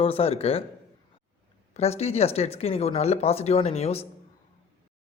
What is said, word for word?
சோர்ஸாக இருக்குது. பிரஸ்டீஜ் எஸ்டேட்ஸ்க்கு இன்றைக்கி ஒரு நல்ல பாசிட்டிவான நியூஸ்.